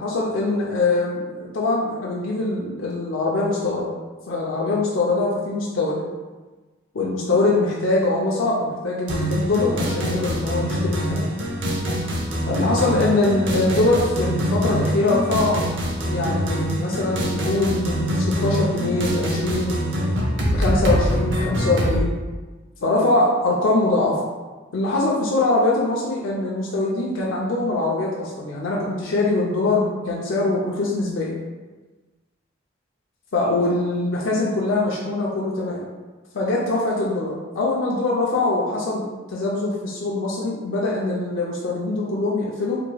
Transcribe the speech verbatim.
حصل ان آه، طبعا احنا بنجيب ال- العربيه مستورده، فالعربيه مستورده ففي مستورد، والمستورد محتاج عمله صعبه، محتاج اتنين دولار عشان يقدر ان هو يشتري الحاجة. فاللي حصل ان ال- الدولار في الفتره الاخيره رفع، يعني مثلا نقول ستاشر جنيه، عشرين، خمسة وعشرين، خمسة وأربعين، فرفع ارقام مضاعفه. اللي حصل في سوق العربيات المصري ان المستوردين كان عندهم العربيات اصلا، يعني انا كنت شاري بالدولار كان سعره رخيص نسبيا، ف والمخازن كلها مشحونه وكله تمام، فجت رفعت الدولار. اول ما الدولار رفع وحصل تذبذب في السوق المصري، بدا ان المستوردين دول كلهم يقفلوا